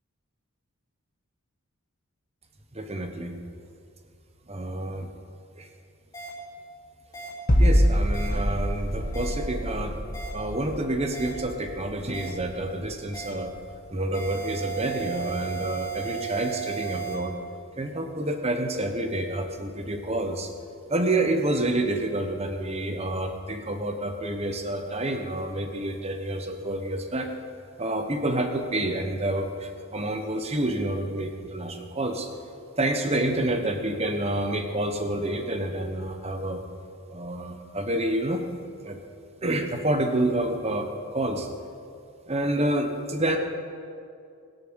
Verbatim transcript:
Definitely. Uh, Yes, I mean, uh, the Pacific, uh, uh, one of the biggest gifts of technology is that uh, the distance uh, no longer is a barrier, and uh, every child studying abroad can talk to their parents every day uh, through video calls. Earlier, it was really difficult when we uh, think about our previous uh, time, uh, maybe ten years or twelve years back. Uh, people had to pay, and the amount was huge in order to make international calls. Thanks to the internet, that we can uh, make calls over the internet and uh, have a uh, a very you know affordable uh, uh, calls and uh, that